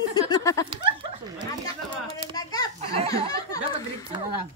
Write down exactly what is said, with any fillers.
Anak ko mo rin nagat. Dapat diretso na lang.